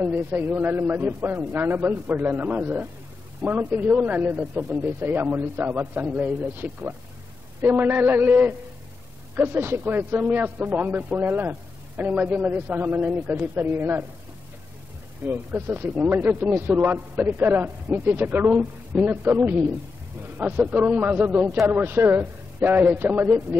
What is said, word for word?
देसाई घेऊन आले. मध्ये पण गाणं बंद पडलं ना माझं, म्हणून ते घेऊन आले दत्तोपंत देसाई. या मुलीचा आवाज चांगला येईल, शिकवा. ते म्हणायला लागले कसं शिकवायचं, मी असतो बॉम्बे पुण्याला आणि मध्ये मध्ये सहा महिन्यांनी कधीतरी येणार, कसं शिकू. म्हणजे तुम्ही सुरुवात तरी करा, मी त्याच्याकडून मेहनत करून घेईन. असं करून माझं दोन चार वर्ष त्या ह्याच्यामध्ये